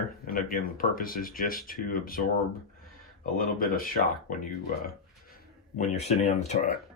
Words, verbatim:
And again, the purpose is just to absorb a little bit of shock when you uh, when you're sitting on the toilet.